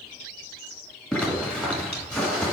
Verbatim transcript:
(no speech)